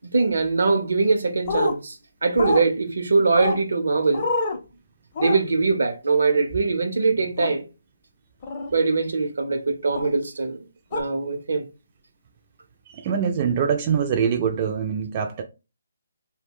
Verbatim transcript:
thing, and now giving a second chance. I told you, right? If you show loyalty to Marvel, they will give you back. No matter, it will eventually take time, but eventually it'll come. Like with Tom Hiddleston, now with him. Even his introduction was really good. Uh, I mean, Captain